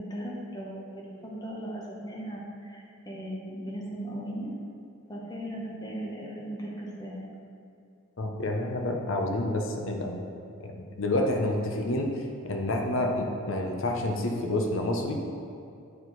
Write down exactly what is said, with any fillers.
الدهب لو بنفضل لو حسبناها آه، بنسبة مئوية، ففعلا هتلاقي في الآخر انت الكسبان. طب يعني احنا بقى عاوزين بس إن يعني دلوقتي احنا متفقين ان احنا م- ما ينفعش نسيب فلوسنا مصري